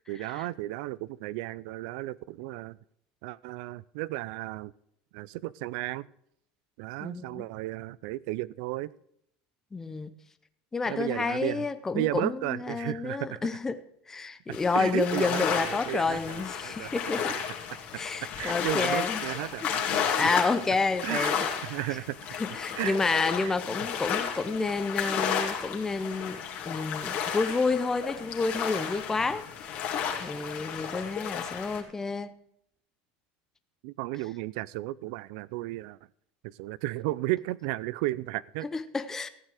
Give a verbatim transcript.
thì đó thì đó là cũng một thời gian rồi đó, nó cũng ờ, ờ, rất là ờ, sức bất sang bang Ừ. đó, xong rồi ờ, phải tự dừng thôi. Ừ. Nhưng mà Thế bây tôi giờ giờ bây thấy giờ bây cũng giờ bớt cũng rồi. ờ, nó rồi dừng dừng được là tốt rồi. Ok. Giờ bớt rồi hết rồi. À ok thì nhưng mà nhưng mà cũng cũng cũng nên ờ, cũng nên ừm, vui vui thôi, nói chung vui thôi đừng vui quá, thì, thì tôi thấy là sẽ ok. Nhưng còn cái vụ nghiện trà sữa của bạn là tôi ờ, thực sự là tôi không biết cách nào để khuyên bạn hết.